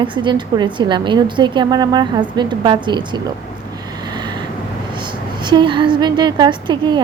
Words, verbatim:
Accident করেছিলাম, এই নদী থেকে আমার আমার হাজবেন্ড বাঁচিয়েছিল। সেই হাজবেন্ডের কাছ থেকেই